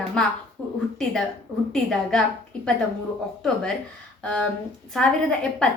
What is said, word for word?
ಅಮ್ಮ ಹುಟ್ಟಿದ ಹುಟ್ಟಿದಾಗ ಇಪ್ಪತ್ತ ಮೂರು ಅಕ್ಟೋಬರ್ ಸಾವಿರದ ಎಪ್ಪತ್ತು